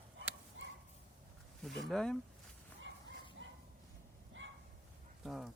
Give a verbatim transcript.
Видаляємо. Так.